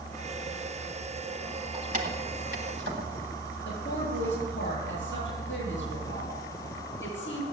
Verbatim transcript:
The four boys apart had such a clear visual. It seemed